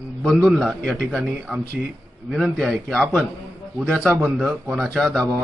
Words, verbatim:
बंधूंना या ठिकाणी आमची विनंती आहे की आपण उद्याचा बंद कोणाच्या दबावात